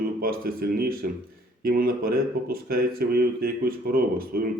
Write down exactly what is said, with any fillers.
пасти сильнішим, йому наперед попускається виявити якусь хворобу, свою